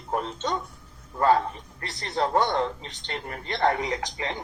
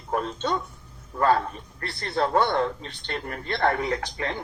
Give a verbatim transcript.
equal to one. This is our if statement here. I will explain.